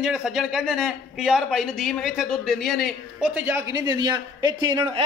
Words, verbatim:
ਜਿਹੜੇ ਸੱਜਣ ਕਹਿੰਦੇ ਨੇ ਕਿ ਯਾਰ ਭਾਈ ਨਦੀਮ ਇੱਥੇ ਦੁੱਧ ਦਿੰਦੀਆਂ ਨੇ, ਉੱਥੇ ਜਾ ਕੇ ਨਹੀਂ ਦਿੰਦੀਆਂ, ਇੱਥੇ ਇਹਨਾਂ ਨੂੰ